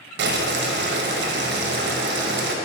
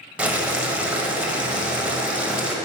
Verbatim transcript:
(no speech)